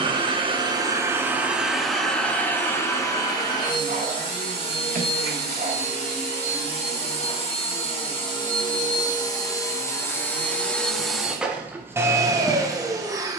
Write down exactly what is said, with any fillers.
(no speech)